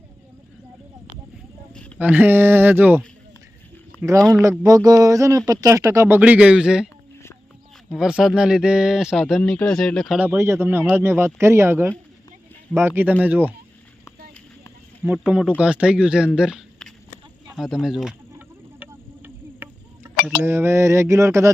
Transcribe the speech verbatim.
અને જો ગ્રાઉન્ડ લગભગ છે ને પચાસ ટકા બગડી ગયું છે વરસાદના લીધે. સાધન નીકળે છે એટલે ખાડા પડી જાય. તમને હમણાં જ મેં વાત કરી આગળ. બાકી તમે જુઓ મોટું મોટું ઘાસ થઈ ગયું છે અંદર. હા તમે જુઓ. એટલે હવે રેગ્યુલર કદાચ